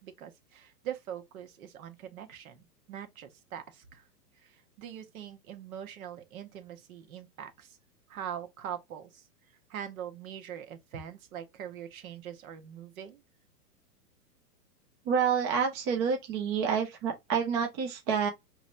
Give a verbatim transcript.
because the focus is on connection, not just task. Do you think emotional intimacy impacts how couples handle major events like career changes or moving? Well, absolutely. I've I've noticed that